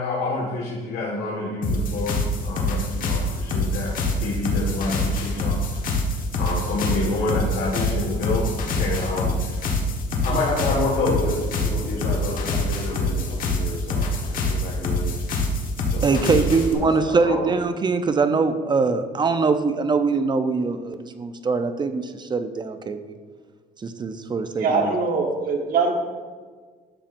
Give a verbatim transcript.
I want to push it together, not really give the floor. She's there, T V doesn't like it, she's not. Um, so I'm going to get more of that transition to build. And um, I might have to have more build. Hey, K, do you want to shut it down, Ken? Because I know, uh, I don't know if we, I know we didn't know when your, uh, this room started. I think we should shut it down, K. Just as for the sake of it. Yeah, I don't know. Y'all.